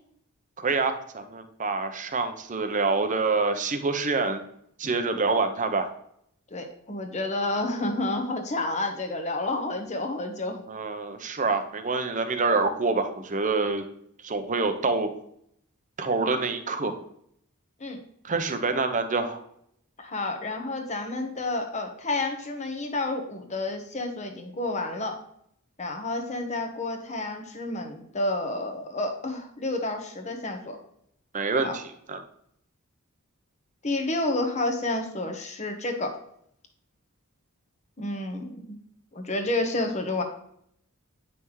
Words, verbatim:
可以啊，咱们把上次聊的西河试验接着聊完它吧。对，我觉得好长啊，这个聊了好久好久。嗯，是啊，没关系，咱们一点儿点儿过吧。我觉得总会有到头儿的那一刻。嗯，开始呗，那咱就好，然后咱们的呃太阳之门一到五的线索已经过完了，然后现在过太阳之门的呃六到十的线索。好，没问题。嗯，第六个号线索是这个，嗯，我觉得这个线索就完。